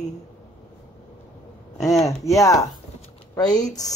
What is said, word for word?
Uh, yeah, right?